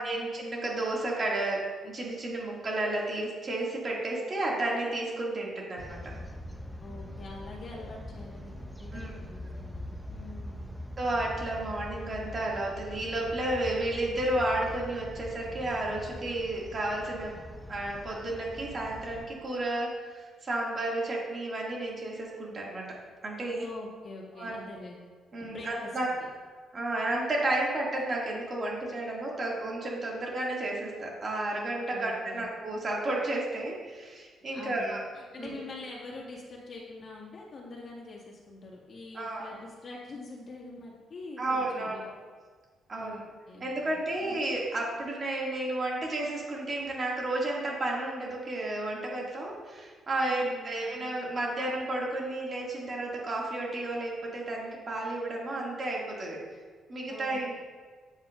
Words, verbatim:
నేను చిన్నగా దోస కడ చిన్న చిన్న ముక్కలలా తీసి చేసి పెట్టేస్తే అది దాన్ని తీసుకొని తింటుందనమాట. ఓకే. అలాగే అలవాటు చేయాలండి. కొద్దిగా హ్మ్. హ్మ్. సో, అట్లా మార్నింగ్ అంతా అలా అవుతుంది. ఈ లోపల వీ వీళ్ళిద్దరూ ఆడుకొని వచ్చేసరికి ఆ రోజుకి కావాల్సిన ఆహ్, పొద్దున్నకి, సాయంత్రానికి కూర, సాంబారు, చట్నీ ఇవన్నీ నేను చేసేసుకుంటా అనమాట. అంటే ఓకే. ఓకే. ఆహ్, అదేలే. హ్మ్. అంత నాకు బ్రేక్‌ఫాస్ట్‌కి. ఆ! అంత టైం పట్టదు నాకెందుకో వంట చేయడము. త కొంచెం తొందరగానే చేసేస్తా. ఆ అరగంట, గంట ఓకే. నాకు సపోర్ట్ చేస్తే ఇంకా అదే. అంటే హ్మ్. మిమ్మల్ని ఎవరు డిస్టర్బ్ చేయకుండా ఉంటే తొందరగానే చేసేసుకుంటారు. ఈ ఆ! ఇట్లా డిస్ట్రాక్షన్స్ ఉంటే మటికి కొంచెం అవునవును. లేట్. అవును. ఓకే. ఓకే. ఎందుకంటే హ్మ్. అప్పుడు నే నేను వంట చేసేసుకుంటే ఇంక నాకు రోజంతా పనుండదు కి వంటగదిలో. ఆహ్, ఏ హ్మ్. ఏమైనా మధ్యాహ్నం పడుకొని లేచిన తర్వాత కాఫీయో, టీయో లేకపోతే తనకి పాలివ్వడమో అంతే అయిపోతది. మిగతా ఓకే.